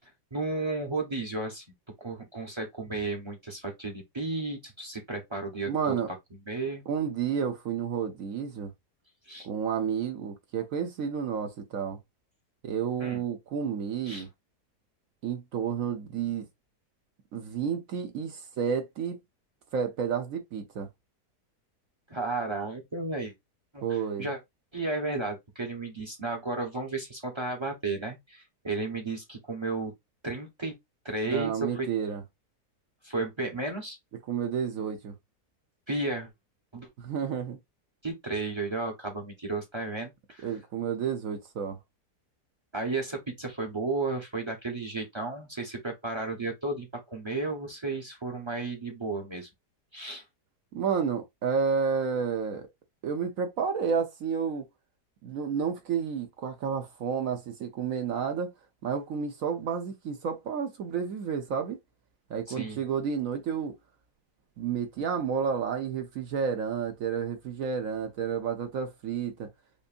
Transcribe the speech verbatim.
Num rodízio, assim, tu co- consegue comer muitas fatias de pizza, tu se prepara o dia todo Mano, para comer. um dia eu fui no rodízio com um amigo que é conhecido nosso e tal. Hum, Eu comi em torno de vinte e sete fe- pedaços de pizza. caraca, velho. Foi. Já, e é verdade, porque ele me disse, "Não, agora vamos ver se as contas vai bater, né? Ele me disse que comeu trinta e Não, três ou foi, mentira. foi bem- menos? Ele comeu dezoito. Pia, vinte e três, doido, ó, acaba mentiroso, tá vendo? Ele comeu dezoito só. Aí essa pizza foi boa, foi daquele jeitão. Vocês se prepararam o dia todo para comer ou vocês foram mais de boa mesmo? Mano, é... eu me preparei assim, eu n- não fiquei com aquela fome assim, sem comer nada, mas eu comi só o basiquinho, só pra sobreviver, sabe? Aí quando Sim. chegou de noite eu meti a mola lá em refrigerante, era refrigerante, era batata frita.